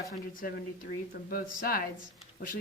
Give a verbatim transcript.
five hundred seventy-three from both sides, which